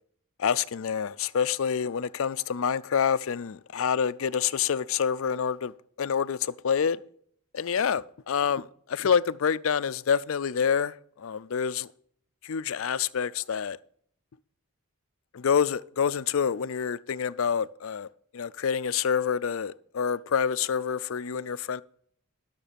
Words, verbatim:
asking there, especially when it comes to Minecraft and how to get a specific server in order to, in order to play it. And yeah, um, I feel like the breakdown is definitely there. Um, there's huge aspects that goes goes into it when you're thinking about uh, you know creating a server to or a private server for you and your friend